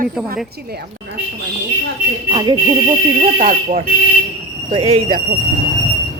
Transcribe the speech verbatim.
তোমাদের আগে ঘুরবো ফিরবো তারপর। তো এই দেখো